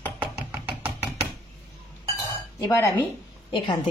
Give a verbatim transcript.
এবার আমি এখান থেকে